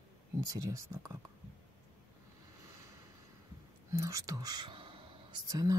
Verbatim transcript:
Интересно как. Ну что ж, сцена